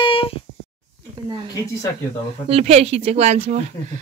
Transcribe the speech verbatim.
खिचिसक्यो त अब फेरि खिचेको आन्छु म